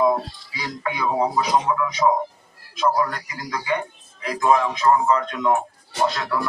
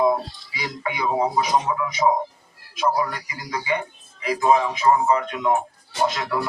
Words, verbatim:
BNP এবং অঙ্গ সংগঠন সহ সকল নেতৃবৃন্দকে এই দোয়ায় অংশগ্রহণ করার জন্য অশেষ ধন্যবাদ।